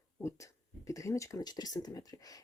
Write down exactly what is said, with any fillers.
От, підгиночка на чотири сантиметри.